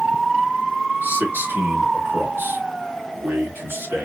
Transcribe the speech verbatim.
sixteen across. Way to stay.